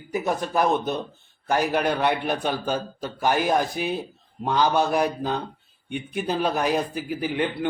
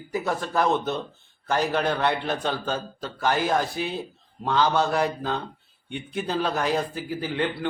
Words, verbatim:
ते कसं काय होतं, काही गाड्या राईटला चालतात तर काही अशी महाभाग आहेत ना, इतकी त्यांना घाई असते की ते लेफ्ट